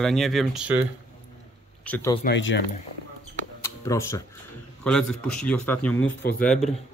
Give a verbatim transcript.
Ale nie wiem, czy, czy to znajdziemy. Proszę. Koledzy wpuścili ostatnio mnóstwo zebr.